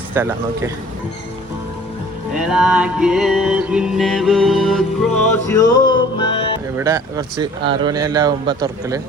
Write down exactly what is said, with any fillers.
സ്ഥലം നോക്കിയേ. ഇവിടെ കുറച്ച് ആറു മണിയെല്ലാം ആകുമ്പോ തുറക്കല്.